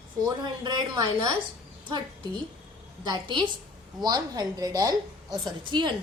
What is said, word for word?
four hundred minus thirty, that is one hundred and oh sorry three hundred.